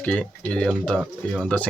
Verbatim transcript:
ఇది అంతా ఇదంతా